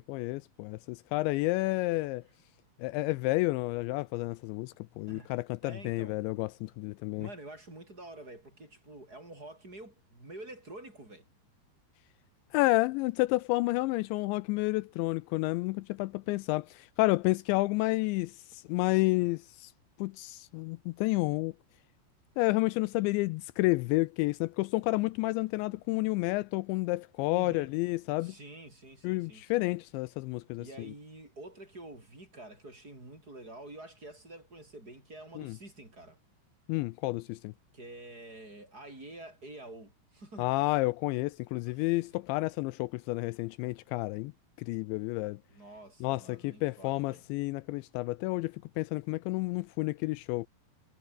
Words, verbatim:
Conheço, pô. Essa- Esse cara aí é. É, é velho, não? Já fazendo essas músicas, pô. E o cara canta É, bem, então. velho. Eu gosto muito dele também. Mano, eu acho muito da hora, velho, porque, tipo, é um rock meio, meio eletrônico, velho. É, de certa forma, realmente, é um rock meio eletrônico, né? Nunca tinha parado pra pensar. Cara, eu penso que é algo mais. Mais. Putz, não tenho. É, eu realmente não saberia descrever o que é isso, né? Porque eu sou um cara muito mais antenado com o new metal, com o deathcore Uhum. ali, sabe? Sim, sim, sim, sim. Diferente essa- essas músicas E assim. aí, outra que eu ouvi, cara, que eu achei muito legal, e eu acho que essa você deve conhecer bem, que é uma do Hum, System, cara. hum, qual do System? Que é a Ea E A O. Ah, eu conheço. Inclusive, eles tocaram essa no show que eles fizeram recentemente. Cara, incrível, viu, velho? Nossa, Nossa, mano, que muito foda, velho. performance inacreditável. Até hoje eu fico pensando como é que eu não, não fui naquele show.